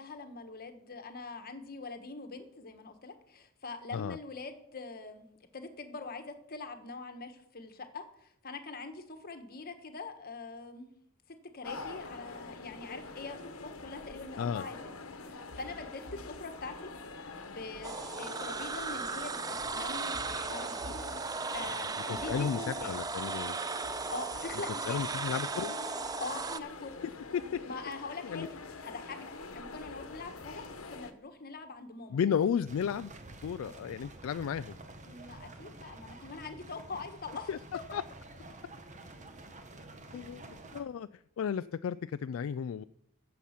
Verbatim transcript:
لما الولاد انا عندي ولدين وبنت زي ما انا قلت لك، فلما اه الولاد آه، ابتدت تكبر وعايزه تلعب نوعا ما في الشقه، فانا كان عندي سفره كبيره كده، آم، ست كراسي على يعني عارف ايه، سفرات كلها تقريبا من اربع اه عيال. فانا بدلت السفره بتاعتي بترابيزه من اللي هي بتبقى آه، دي بتوسعي لهم بيت مساحة ولا بتعملي ايه؟ اه تخلق بتوسعي لهم مساحة مساحه. يلعبوا كورة؟ اه عشان نلعب كوره. ما انا هقول لك حاجه يعني هضحكك، لما كنا نروح نلعب كوره كنا بنروح نلعب عند ماما. بنعوز نلعب كورة، آه، يعني انت بتلعبي معاهم. ما اكيد بقى، ما انا كمان عندي طاقه وعايزه اطلعها. آه، وانا اللي افتكرتِك هتمنعيهم و